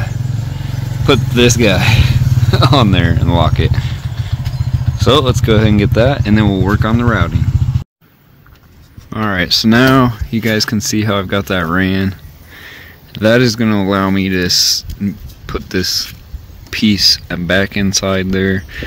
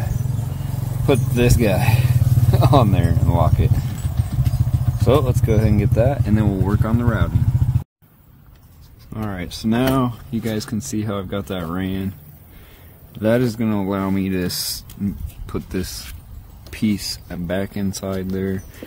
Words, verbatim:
put this guy on there and lock it. So let's go ahead and get that, and then we'll work on the routing. Alright, so now you guys can see how I've got that ran. That is going to allow me to put this piece back inside there.